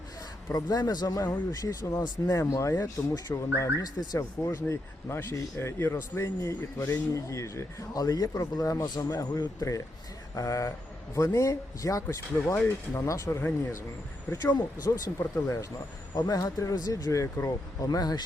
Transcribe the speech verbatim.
Проблеми з омегою шість у нас немає, тому що вона міститься в кожній нашій і рослинній, і тваринній їжі. Але є проблема з омегою три. Вони якось впливають на наш організм. Причому зовсім протилежно. омега три розріджує кров, омега